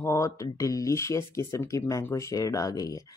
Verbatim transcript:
बहुत डिलीशियस किस्म की मैंगो शेड आ गई है।